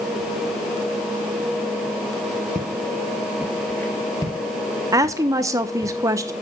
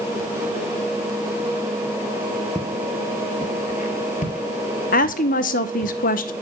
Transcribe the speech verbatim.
Asking myself these questions